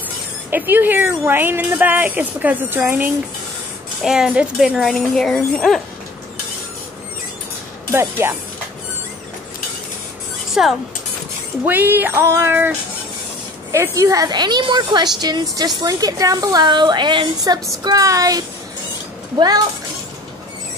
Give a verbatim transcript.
If you hear rain in the back, it's because it's raining. And it's been raining here. But yeah. So, we are, if you have any more questions, just link it down below and subscribe. Well,